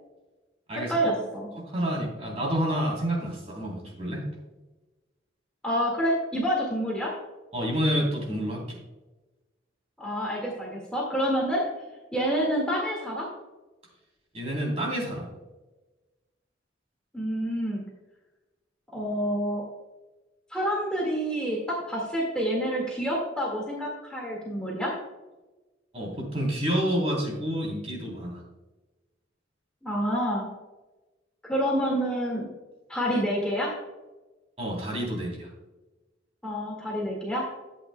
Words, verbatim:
알겠어. 헷갈렸어. 척하라니까 나도 하나 생각났어. 한번 맞춰볼래? 아, 그래. 이번에도 동물이야? 어, 이번에는 또 동물로 할게. 아, 알겠어, 알겠어. 그러면은 얘네는 땅에 살아? 얘네는 땅에 살아. 음, 어, 사람들이 딱 봤을 때 얘네를 귀엽다고 생각할 동물이야? 어, 보통 귀여워가지고 인기도 많아. 아, 그러면은 다리 네 개야? 어, 다리도 네 개야. 아, 다리 네 개야?